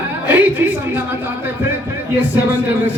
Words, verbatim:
यही चीज समझाना चाहते थे। ये सेवन जनरेशन